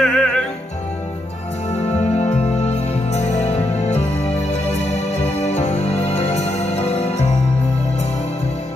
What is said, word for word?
(no speech)